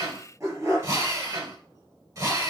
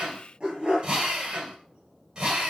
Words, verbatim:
(no speech)